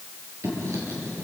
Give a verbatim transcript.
(no speech)